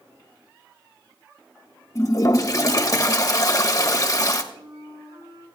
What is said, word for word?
(no speech)